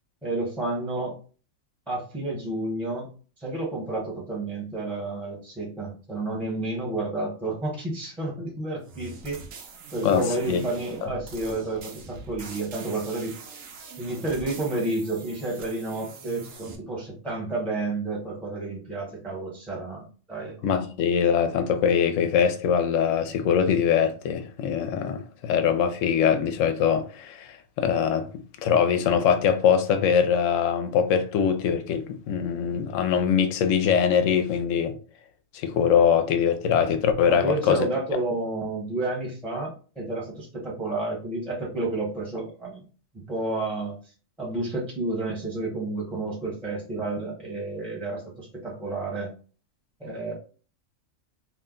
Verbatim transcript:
e lo fanno a fine giugno. Sai che l'ho comprato totalmente alla, alla cieca, cioè non ho nemmeno guardato chi ci sono divertiti per Ma provare di sì. farmi, ah sì, ho detto, questa follia, tanto qualcosa di inizia alle due di pomeriggio, finisce alle tre di notte, ci sono tipo settanta band, qualcosa che mi piace, cavolo, ci sarà, dai. Ma sì, dai, tanto quei, quei festival eh, sicuro ti diverti, eh, è roba figa, di solito eh, trovi, sono fatti apposta per, eh, un po' per tutti, perché mm, hanno un mix di generi, quindi sicuro ti divertirai, ti troverai Io ci ero qualcosa di... andato due anni fa ed era stato spettacolare, quindi è per quello che l'ho preso a- un po' a, a busca chiusa, nel senso che comunque conosco il festival e- ed era stato spettacolare. Eh,